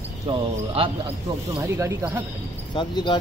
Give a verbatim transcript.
तो आप तो तुम्हारी गाड़ी कहाँ खड़ी? साहब जी गाड़ी